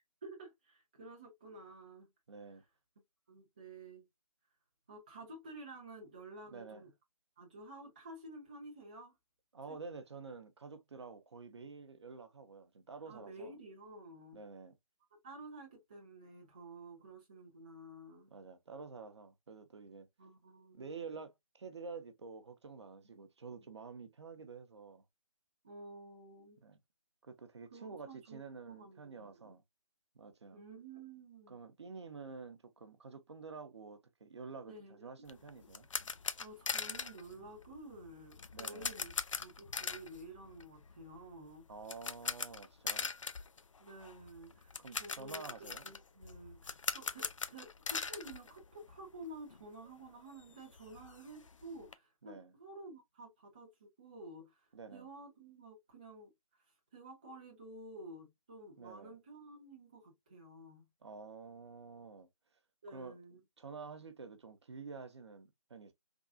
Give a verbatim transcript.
그러셨구나. 네. 아 네. 어 가족들이랑은 연락을 네네. 좀 자주 하오 하시는 편이세요? 아 최 네네. 저는 가족들하고 거의 매일 연락하고요. 지금 따로 아 살아서 매일이요? 네네. 아 따로 살기 때문에 더 그러시는구나. 맞아요. 따로 살아서 그래서 또 이제 아. 매일 연락해 드려야지 또 걱정도 안 하시고 저도 좀 마음이 편하기도 해서 어. 네. 그것도 되게 그거 참 친구같이 좋은 것 지내는 같네요. 편이어서 맞아요. 음. 그러면 B 님은 쪼끔 가족분들하고 어떻게 연락을 좀 네. 자주 하시는 편이세요? 어 저는 연락을 거의 네네. 저도 거의 매일 하는 것 같아요. 아 진짜요? 네. 그럼 그래서 전화하세요? 네. 어 그 그 가끔 그냥 카톡하거나 전화하거나 하는데 전화를 해도 어 네. 서로 막 다 받아주고 네네. 대화도 막 그냥 대화거리도 좀 네네. 많은 편인 것 같아요. 어. 그럼 네. 전화하실 때도 좀 길게 하시는 편이